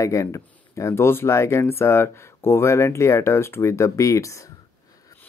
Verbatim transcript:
ligand, and those ligands are covalently attached with the beads.